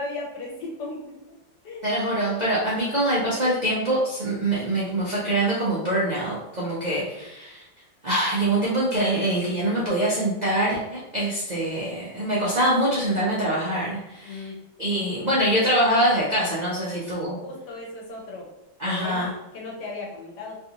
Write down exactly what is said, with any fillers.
había presión. Te lo juro, pero a mí con el paso del tiempo se me, me- me fue creando como burnout, como que ah, llegó un tiempo en que, en el que ya no me podía sentar, este, me costaba mucho sentarme a trabajar. Y bueno, yo trabajaba desde casa, no sé si tú. Justo eso es otro problema Ajá. que no te había comentado.